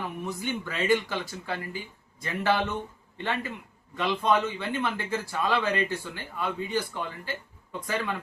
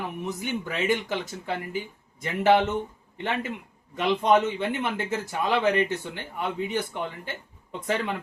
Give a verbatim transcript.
ముస్లిం bridal collection కానివ్వండి, జెండాలు, ఇలాంటి గల్ఫాలు, ఇవన్నీ మన దగ్గర చాలా వెరైటీస్ ఉన్నాయి. ఆ వీడియోస్ కావాలంటే ఒకసారి మన